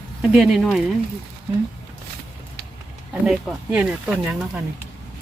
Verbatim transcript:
เบี้ยน้อยๆนะอันใดก่อนเนี่ยเนี่ยต้นยังเนาะค่ะนี่